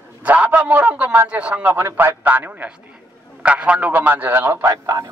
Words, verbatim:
झापा मोरङको मान्छेसँग पनि पाइप तान्यौ नि अस्ति, काठमाडौँको मान्छेसँग पनि पाइप तान्यौ।